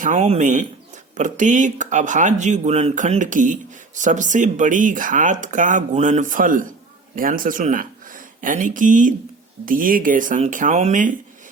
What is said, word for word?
संख्याओं में प्रत्येक अभाज्य गुणनखंड की सबसे बड़ी घात का गुणनफल, ध्यान से सुनना, यानी कि दिए गए संख्याओं में